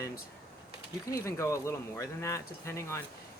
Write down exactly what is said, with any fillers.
And you can even go a little more than that depending on